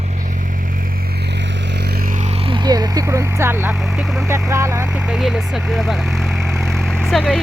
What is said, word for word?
गेलं तिकडून चालला, तिकडून ट्रॅक्टर आला ना, तिकडे गेले सगळं बघा सगळे.